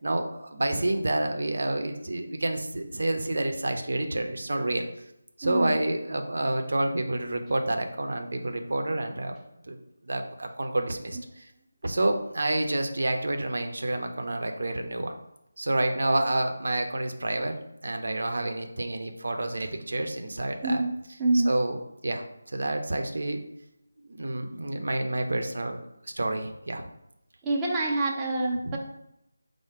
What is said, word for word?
Now, by seeing that, we uh, it's, we can s- say see that it's actually edited. It's not real. So I Mm-hmm. uh, uh, told people to report that account, and people reported, and uh, th- the account got dismissed. So I just deactivated my Instagram account and I created a new one. So right now, uh, my account is private, and I don't have anything, any photos, any pictures inside that. Mm-hmm. Mm-hmm. So yeah, so that's actually mm, my my personal story. Yeah. Even I had a, but